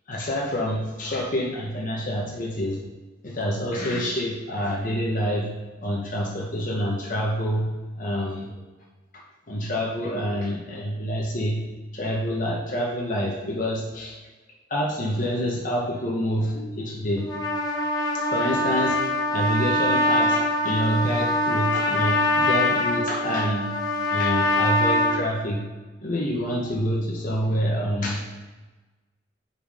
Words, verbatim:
Aside from shopping and financial activities, it has also shaped our daily life on transportation and travel, um, on travel and uh, will I say travel li- travel life because apps influences how people move each day. For instance, navigation apps, you know, guide routes, uh, guide routes and uh, avoid traffic. Maybe you want to go to somewhere, um,